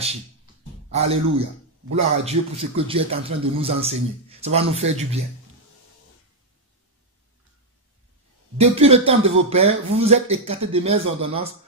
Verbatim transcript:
Alléluia. Gloire à Dieu pour ce que Dieu est en train de nous enseigner. Ça va nous faire du bien. Depuis le temps de vos pères, vous vous êtes écartés de mes ordonnances